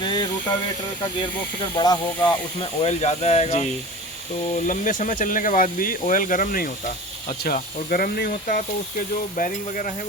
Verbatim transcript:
Rotavator का gearbox अगर बड़ा होगा उसमें ऑयल ज़्यादा आएगा जी, तो लंबे समय चलने के बाद भी ऑयल गर्म नहीं होता। अच्छा। और गर्म नहीं होता तो उसके जो बैरिंग वगैरह हैं